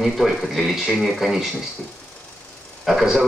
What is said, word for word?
не только для лечения конечностей. Оказалось,